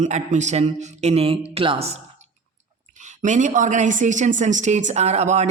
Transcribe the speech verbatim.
admission in a class. Many organizations and states are awarding